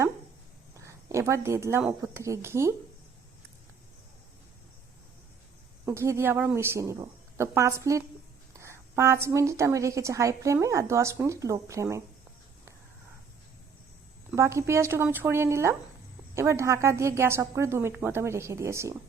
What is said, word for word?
এবার দিয়ে দিলাম উপর থেকে ঘি, ঘি দিয়ে আবার মিশিয়ে নিব। তো পাঁচ মিনিট পাঁচ মিনিট আমি রেখেছি হাই ফ্লেমে আর দশ মিনিট লো ফ্লেমে। বাকি পেঁয়াজটুকু আমি ছড়িয়ে নিলাম। এবার ঢাকা দিয়ে গ্যাস অফ করে দু মিনিট মতো আমি রেখে দিয়েছি।